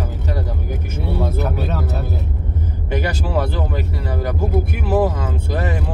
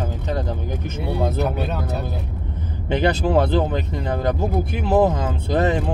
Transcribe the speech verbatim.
каментарада мега ки шумо мазоқ мекунед мега шумо мазоқ мекунед навира бугу ки мо ҳамсояи мо